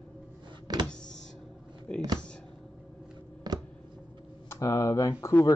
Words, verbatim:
base, base. Uh, Vancouver